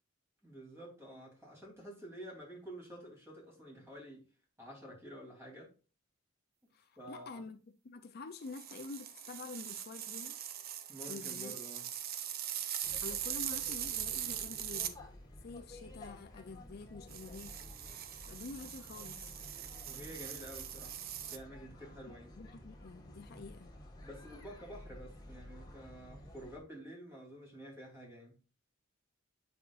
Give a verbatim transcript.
بالظبط اه، عشان تحس ان هي ما بين كل شاطئ والشاطئ اصلا يجي حوالي عشرة كيلو ولا حاجه. لا فممكن ما ما تفهمش، الناس تقريبا بتتبع المشوار ليها من برضه زمان. اه. انا كل ما اروح هناك بلاقي المكان جميل، صيف شتاء اجازات مش اجازات، الدنيا رايقة خالص. وهي جميله قوي الصراحه، فيها اماكن كتير حلوه يعني. دي حقيقة دي حقيقة. بس بتبقى كبحر بس، يعني كخروجات بالليل ما اظنش ان هي فيها حاجه يعني.